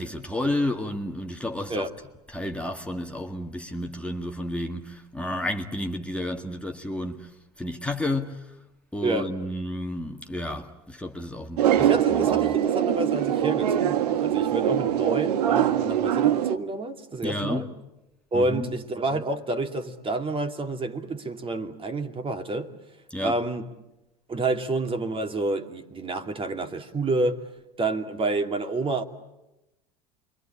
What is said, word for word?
nicht so toll und, und ich glaube auch, ja. auch Teil davon ist auch ein bisschen mit drin, so von wegen, äh, eigentlich bin ich mit dieser ganzen Situation, finde ich kacke und ja, ja ich glaube, das ist auch ein... Das hatte ich interessanterweise, als ich hergezogen bin. Also ich bin auch mit neun nach Neuseeland gezogen damals, das erste ja. Mal. Und ich, da war halt auch dadurch, dass ich damals noch eine sehr gute Beziehung zu meinem eigentlichen Papa hatte ja. ähm, und halt schon, sagen wir mal so, die Nachmittage nach der Schule dann bei meiner Oma